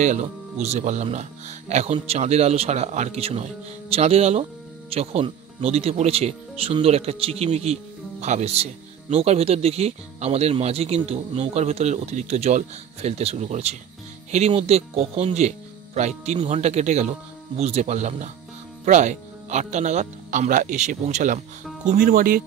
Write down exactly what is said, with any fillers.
গেল বুঝতে পারলাম না। এখন চাঁদের আলো ছাড়া আর কিছু নয়। চাঁদের আলো যখন নদীতে পড়েছে সুন্দর একটা চিকিমিকি ভাব এসছে। নৌকার ভেতর দেখি আমাদের মাঝি কিন্তু নৌকার ভেতরের অতিরিক্ত জল ফেলতে শুরু করেছে। এরই মধ্যে কখন যে প্রায় তিন ঘন্টা কেটে গেল বুঝতে পারলাম না। প্রায় আটটা নাগাদ আমরা এসে পৌঁছালাম কুমিরমারির